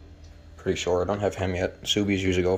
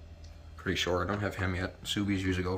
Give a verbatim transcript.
Pretty sure. I don't have him yet. Subies usually go